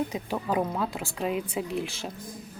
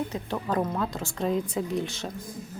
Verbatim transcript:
то аромат розкриється більше.